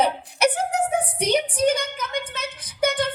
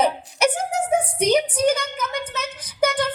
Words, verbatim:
Isn't this the same zeal and commitment that a